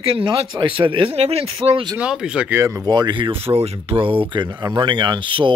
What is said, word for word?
Getting nuts. I said, isn't everything frozen up? He's like, yeah, my water heater froze and broke, and I'm running on solar.